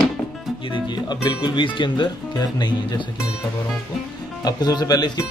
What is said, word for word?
ये देखिए अब बिल्कुल भी इसके अंदर गैप नहीं है, जैसा कि मैं दिखा पा रहा हूँ आपको। आपको सबसे पहले इसकी